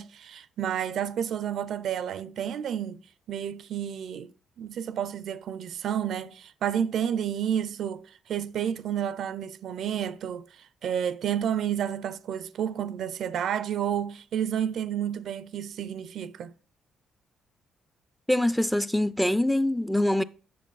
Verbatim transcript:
mas as pessoas à volta dela entendem meio que, não sei se eu posso dizer condição, né? Mas entendem isso, respeitam quando ela está nesse momento, é, tentam amenizar certas coisas por conta da ansiedade, ou eles não entendem muito bem o que isso significa. Tem umas pessoas que entendem, normalmente.